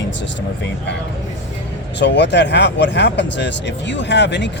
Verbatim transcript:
system or vein pack. So what that ha- what happens is if you have any